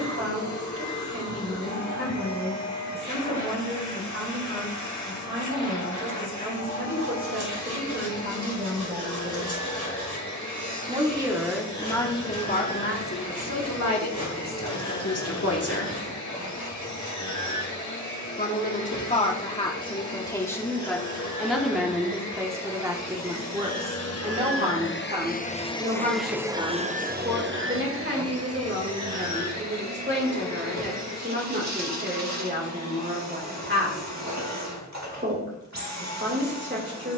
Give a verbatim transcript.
clouds kept hanging over everywhere, a sense of wonder compounding Earth a final moment just as Ellen's heavy footsteps could be heard pounding down the battlefield. No hearer, not even Barbara Massey, was so delighted with this, tells Mister Poyser. Gone a little too far, perhaps, in flirtation, but another man in his place would have acted much worse, and no harm would come, no harm should be done, for the next time he was alone with Ellen he would explain to her that she must not think seriously of him or of what had passed. Talk, the finest texture